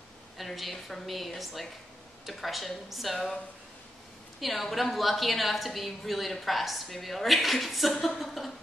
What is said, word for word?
energy from me is like depression. So, you know, when I'm lucky enough to be really depressed, maybe I'll write a good song.